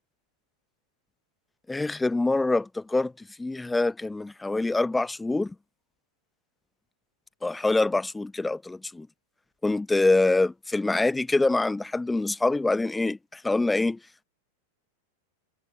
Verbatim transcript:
آخر مرة ابتكرت فيها كان من حوالي أربع شهور. اه حوالي أربع شهور كده أو ثلاث شهور. كنت آه، في المعادي كده مع عند حد من أصحابي، وبعدين إيه إحنا قلنا إيه